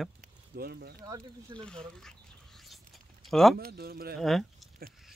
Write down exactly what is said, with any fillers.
दो number artificial है सारा। दो नंबर है।